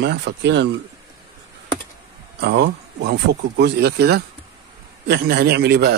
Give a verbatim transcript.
ما فكينا اهو، وهنفك الجزء ده كده. احنا هنعمل ايه بقى؟